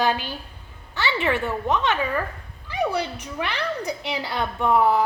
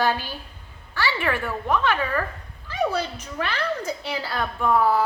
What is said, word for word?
Bunny, under the water, I would drown in a ball.